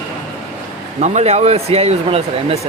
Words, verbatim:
ನಮ್ಮಲ್ಲಿ ಯಾವ C I use ಮಾಡೋದು ಸರ್? M S